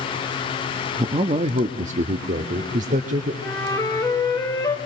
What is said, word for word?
All I hope, Mister Hoopdriver, is that Jugga...